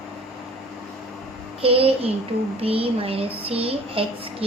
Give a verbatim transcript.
A into B minus C x cube